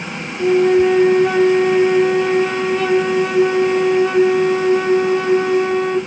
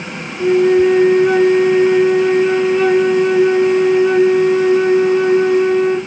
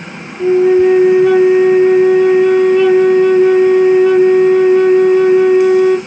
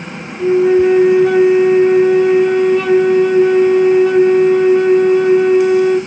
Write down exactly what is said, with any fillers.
(no speech)